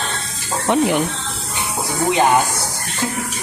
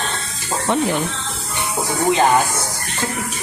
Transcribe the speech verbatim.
Onion. Sibuyas.